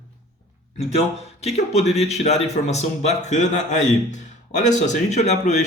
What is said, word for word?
Então, o que, que eu poderia tirar de informação bacana aí? Olha só, se a gente olhar para o eixo